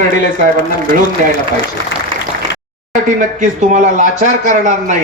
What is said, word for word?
साहेबांना मिळवून द्यायला पाहिजे. नक्कीच तुम्हाला लाचार करणार नाही.